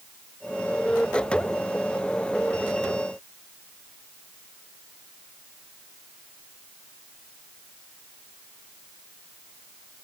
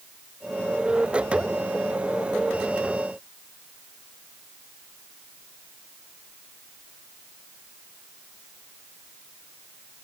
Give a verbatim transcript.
(no speech)